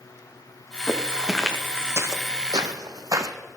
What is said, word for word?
(no speech)